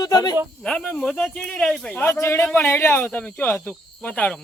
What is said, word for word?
તમે ના મેં મોજા ચીડી રહી ભાઈ આ ચીડે પણ હેડ્યા આવો તમે શું હતું બતાડો